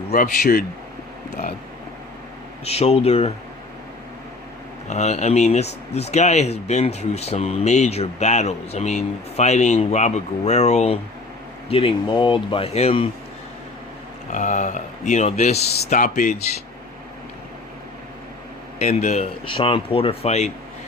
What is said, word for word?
ruptured uh, shoulder. Uh, I mean, this this guy has been through some major battles. I mean, fighting Robert Guerrero, getting mauled by him. Uh, you know, this stoppage and the Shawn Porter fight.